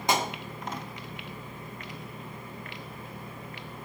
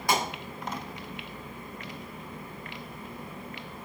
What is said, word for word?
(no speech)